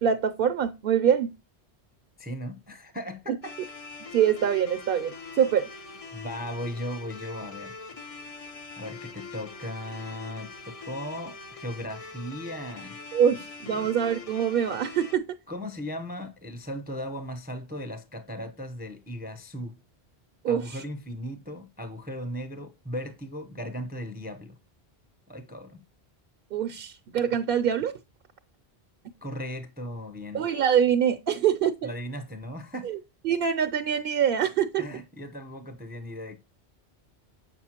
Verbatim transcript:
Plataforma, muy bien. Sí, ¿no? Sí, está bien, está bien. Súper. Va, voy yo, voy yo, a ver. A ver qué te toca. Te tocó geografía. Uy, vamos a ver cómo me va. ¿Cómo se llama el salto de agua más alto de las cataratas del Iguazú? Agujero Uf, infinito, agujero negro, vértigo, garganta del diablo. Ay, cabrón. ush. ¿Garganta del diablo? Correcto, bien. Uy, la adiviné. Lo adivinaste, ¿no? Sí, no, no tenía ni idea. Yo tampoco tenía ni idea de